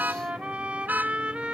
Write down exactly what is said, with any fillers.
(no speech)